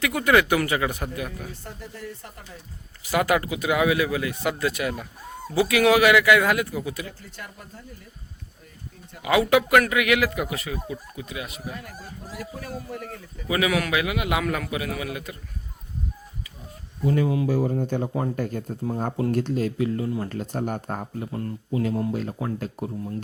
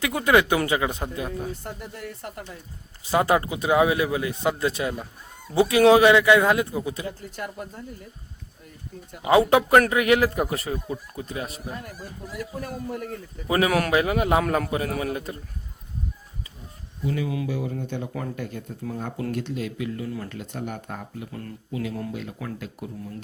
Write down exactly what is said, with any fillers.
किती कुत्रे आहेत तुमच्याकडे सध्या आता? सध्या तरी सात आठ आहेत. सात आठ कुत्रे अवेलेबल आहे सध्याच्या याला. बुकिंग वगैरे काय झालेत का कुत्रे? चार पाच झालेले. आउट ऑफ कंट्री गेलेत का कसे कुत्रे असे काय? म्हणजे पुणे मुंबईला गेलेत. पुणे मुंबईला ना, लांब लांब पर्यंत म्हणलं तर पुणे मुंबईवरनं त्याला कॉन्टॅक्ट येतात. मग आपण घेतले पिल्लून, म्हटलं चला आता आपलं पण पुणे मुंबईला कॉन्टॅक्ट करू. मग